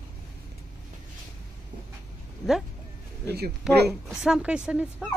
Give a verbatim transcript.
Да? По... Самка и самец пар?